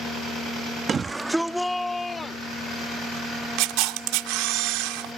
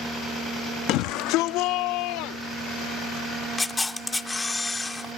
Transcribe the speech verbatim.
Two more!